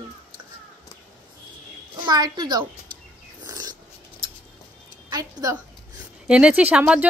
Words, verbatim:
মা একটু দাও, একটু দাও। এনেছি সামান্য